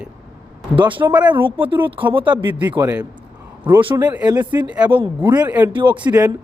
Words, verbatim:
দশ নম্বরে রোগ প্রতিরোধ ক্ষমতা বৃদ্ধি করে। রসুনের এলিসিন এবং গুড়ের অ্যান্টিঅক্সিডেন্ট